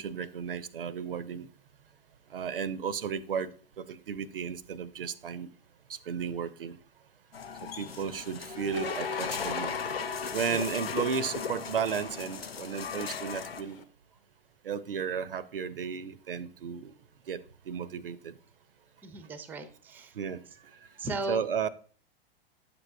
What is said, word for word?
should recognize the rewarding uh, and also required productivity instead of just time spending working. So people should feel actually when employees support balance and when employees do not feel healthier or happier, they tend to get demotivated. Mhm, that's right. Yeah. So So, uh,